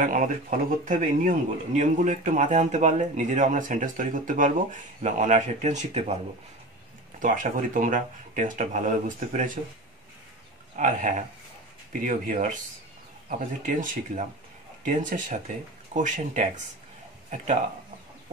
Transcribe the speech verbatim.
আমাদের ফলো করতে হবে এই নিয়মগুলো নিয়মগুলো একটু মাথায় আনতে পারলে নিজেরাও আমরা সেন্টেন্স তৈরি করতে পারবো এবং অনায়াসে টেন্স শিখতে পারবো। তো আশা করি তোমরা টেন্সটা ভালোভাবে বুঝতে পেরেছো। আর হ্যাঁ প্রিয় ভিউয়ার্স, আমরা যে টেন্স শিখলাম টেন্সের সাথে কোশ্চেন ট্যাগস একটা